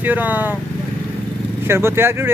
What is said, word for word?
और शरबत तैयार करी।